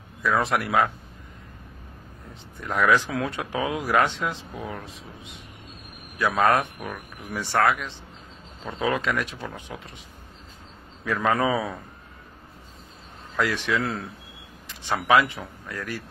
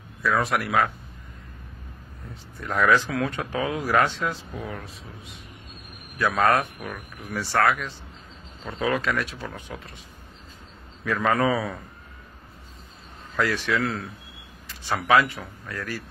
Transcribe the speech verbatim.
querernos animar. Este, les agradezco mucho a todos, gracias por sus llamadas, por sus mensajes, por todo lo que han hecho por nosotros. Mi hermano falleció en San Pancho, Nayarit.